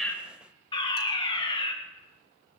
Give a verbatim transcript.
(no speech)